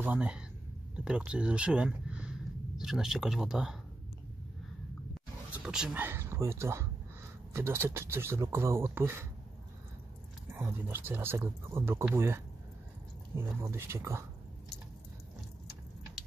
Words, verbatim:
Dopiero jak tutaj zruszyłem, zaczyna ściekać woda. Zobaczymy, próbuję to wydostać, coś zablokowało odpływ. No widać teraz, jak odblokowuje, ile wody ścieka.